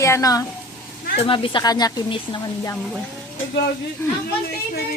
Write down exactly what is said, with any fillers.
Ano, tumabi sa kanya, kinis naman ni Jumbo.